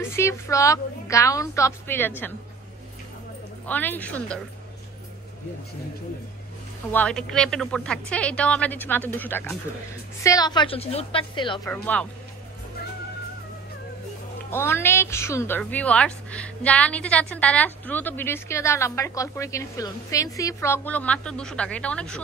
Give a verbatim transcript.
Fancy frock gown tops পেয়ে যাচ্ছেন, অনেক সুন্দর। ওয়াও, এটা ক্রেপের উপর থাকছে, এটাও আমরা দিচ্ছি মাত্র দুশো টাকা। সেল অফার চলছে, লুটপাট সেল অফার। ওয়াও, অনেক সুন্দর। ভিউয়ার্স যারা নিতে চাচ্ছেন তারা দ্রুত ভিডিও স্ক্রিনে দেওয়া নাম্বারে কল করে কিনে ফেলুন। ফ্যান্সি ফ্রক গুলো মাত্র দুশো টাকা, এটা অনেক